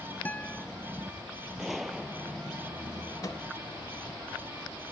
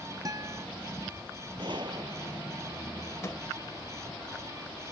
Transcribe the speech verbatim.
(no speech)